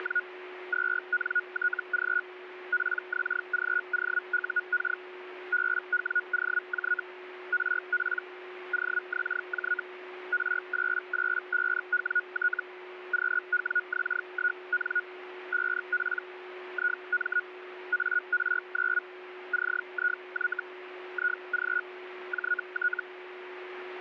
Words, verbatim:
(no speech)